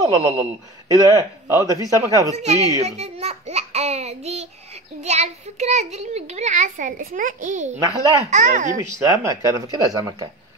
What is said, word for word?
الله الله الله ايه ده؟ اه ده في سمكه بتطير. لا دي دي على فكره دي اللي بتجيب العسل، اسمها ايه؟ نحله؟ اه دي مش سمكه، انا فاكرها سمكه.